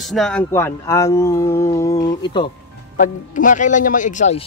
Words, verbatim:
na ang kwan, ang ito. Pag kumakailan niya mag-excise?